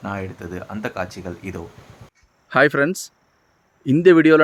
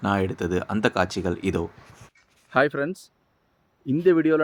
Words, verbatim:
நான் எடுத்தது அந்த காட்சிகள் இதோ. ஹாய் ஃப்ரெண்ட்ஸ், இந்த வீடியோவில்